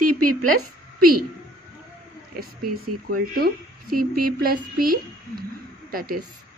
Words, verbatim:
C P plus P. S P is equal to C P plus P, that is